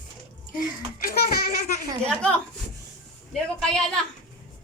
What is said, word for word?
Hindi ako. Hindi ako kaya na.